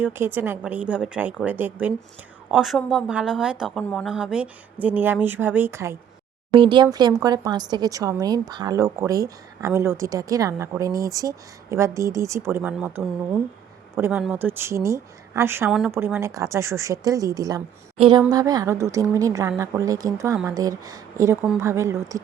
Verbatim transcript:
খেয়েছেন একবার এইভাবে ট্রাই করে দেখবেন। অসম্ভব ভালো হয়, তখন মনে হবে যে নিরামিষভাবেই খাই। মিডিয়াম ফ্লেম করে পাঁচ থেকে ছ মিনিট ভালো করে আমি লতিটাকে রান্না করে নিয়েছি। এবার দিয়ে দিয়েছি পরিমাণ মতো নুন, পরিমাণ মতো চিনি আর সামান্য পরিমাণে কাঁচা সর্ষের তেল দিয়ে দিলাম। এরকমভাবে আরও দু তিন মিনিট রান্না করলে কিন্তু আমাদের এরকমভাবে লতি